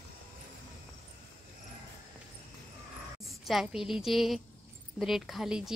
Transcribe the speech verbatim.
चाय पी लीजिए, ब्रेड खा लीजिए।